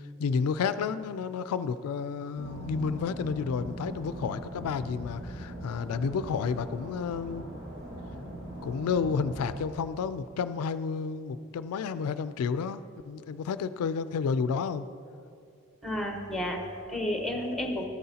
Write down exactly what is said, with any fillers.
nhưng những nước khác nó nó, nó không được uh, nghiêm minh quá, cho nên vừa rồi mình thấy trong Quốc hội có cái bài gì mà uh, đại biểu Quốc hội và cũng uh, cũng nêu hình phạt giao thông tới một trăm hai mươi, một trăm mấy hai mươi hai trăm triệu đó. Em có thấy cái, cái theo dõi vụ đó không? À dạ thì em em cũng